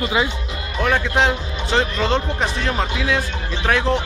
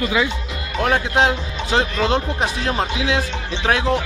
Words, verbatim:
Hola, ¿qué tal? Soy Rodolfo Castillo Martínez y traigo